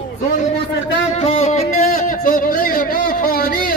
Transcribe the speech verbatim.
ظلم وستنقى سخرية ما خالية